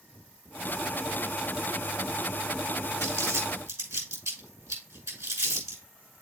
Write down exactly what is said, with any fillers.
(no speech)